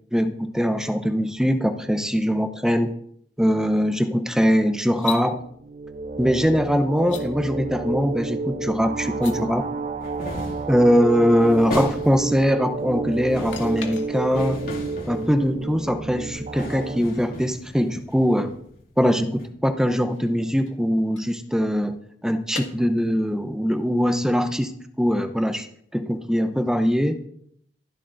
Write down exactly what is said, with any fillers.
Je vais écouter un genre de musique. Après, si je m'entraîne, euh, j'écouterai du rap. Mais généralement et majoritairement, ben, j'écoute du rap. Je suis fan du rap. Euh, rap français, rap anglais, rap américain, un peu de tous. Après, je suis quelqu'un qui est ouvert d'esprit. Du coup, euh, voilà, j'écoute pas qu'un genre de musique ou juste euh, un type de, de ou, le- ou un seul artiste. Du coup, euh, voilà, je suis quelqu'un qui est un peu varié.